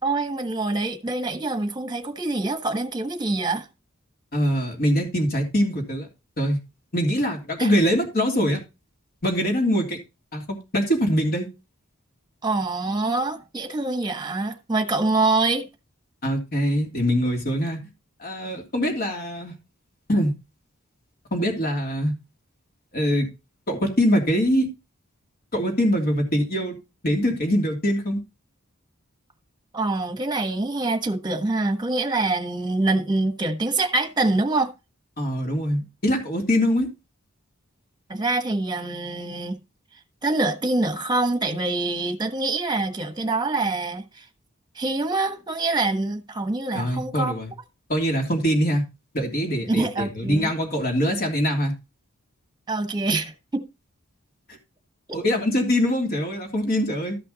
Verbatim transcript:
Ôi, mình ngồi đấy, đây nãy giờ mình không thấy có cái gì á, cậu đang kiếm cái gì vậy? Ờ, mình đang tìm trái tim của tớ ạ. Rồi, mình nghĩ là đã có người lấy mất nó rồi á. Và người đấy đang ngồi cạnh, à không, đang trước mặt mình đây. Ồ, dễ thương vậy. Mời cậu ngồi. Ok, để mình ngồi xuống ha. Ờ, không biết là, không biết là, ờ, cậu có tin vào cái, cậu có tin vào việc mà tình yêu đến từ cái nhìn đầu tiên không? Ồ, cái này nghe trừu tượng ha, có nghĩa là lần kiểu tiếng sét ái tình đúng không? Ờ, đúng rồi. Ý là cậu có tin không ấy? Thật ra thì um, tớ nửa tin nửa không, tại vì tớ nghĩ là kiểu cái đó là hiếm á, có nghĩa là hầu như là Rồi, không thôi được có. rồi. Coi như là không tin đi ha. Đợi tí để để để tớ đi ngang qua cậu lần nữa xem thế nào ha. Ok, ok. Ủa, ý là vẫn chưa tin đúng không? Trời ơi, là không tin trời ơi.